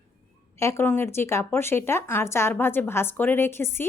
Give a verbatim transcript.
এক রঙের যে কাপড় সেটা, আর চার ভাঁজে ভাঁজ করে রেখেছি।